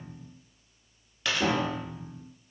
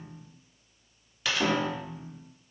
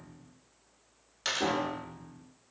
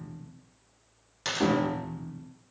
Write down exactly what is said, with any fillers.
(no speech)